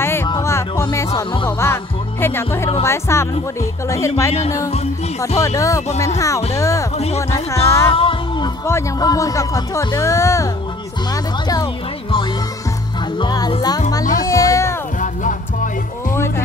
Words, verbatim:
เพราะว่าพ่อแม่สอนมาบอกว่าเฮ็ดอย่างต้องเฮ็ดไว้ทราบมันบ่ดีก็เลยเฮ็ดไว้นิดนึงขอโทษเด้อบ่แม่นห่าวเด้อขอโทษนะคะก็ยังบ่ม่วนก็ขอโทษเด้อสมาเด้อเจ้าอัลลาอัลลามาเร็วโอ้ย